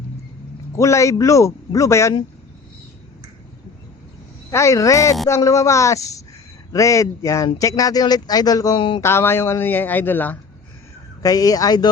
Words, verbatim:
Kulay blue. Blue ba yun? Ay, red ang lumabas. Red. Yan. Check natin ulit, idol, kung tama yung ano niya, idol, ah. Kay idol.